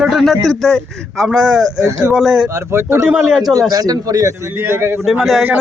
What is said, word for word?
নেতৃত্বে আমরা কি বলে পুটিমালিয়ায় চলে আসছি। পুটিমালিয়া এখানে